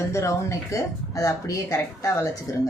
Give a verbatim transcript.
வந்து round neck அதை அப்படியே கரெக்டாக வளைச்சிக்கிறோங்க.